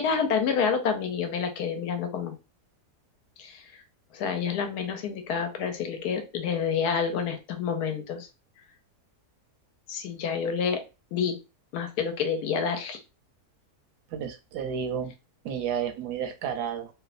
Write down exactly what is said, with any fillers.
mira, dame mi regalo también. Y yo me la quedé mirando como, o sea, ella es la menos indicada para decirle que le dé algo en estos momentos. Si ya yo le di más de lo que debía darle. Por eso te digo, ella es muy descarado.